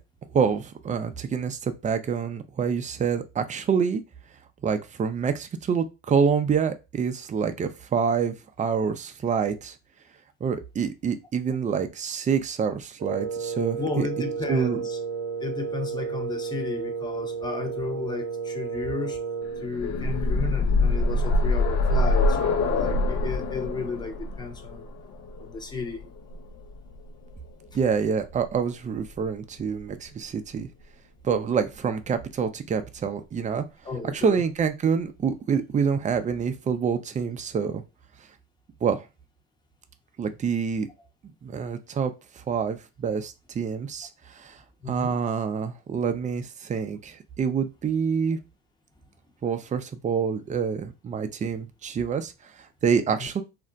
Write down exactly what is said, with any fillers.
Well, uh, taking a step back on what you said, actually, like from Mexico to Colombia is like a five hours flight, or e- e- even like six hours flight. So Well, it, it it will. depends. It depends like on the city because I drove like two years to Cancun and, and it was a three hour flight. So like it, it, it really like depends on, on the city. Yeah, yeah. I, I was referring to Mexico City, but like from capital to capital, you know. Oh, Actually, okay. in Cancun, w- we we don't have any football team, so well, like the uh, top five best teams. Mhm. Uh, let me think. It would be, well, first of all, uh, my team Chivas. They actually